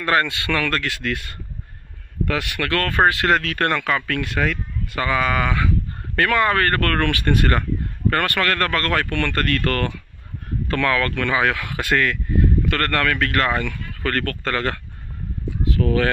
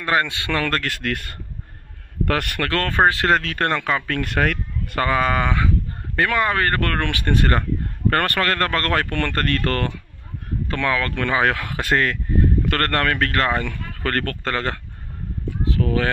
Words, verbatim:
entrance ng Dagisdis. Tapos nag-offer sila dito ng camping site, saka may mga available rooms din sila. Pero mas maganda bago kayo pumunta dito, tumawag muna kayo kasi tulad namin biglaan, fully booked talaga. So